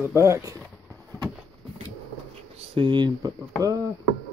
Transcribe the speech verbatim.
the back. See, ba, ba, ba.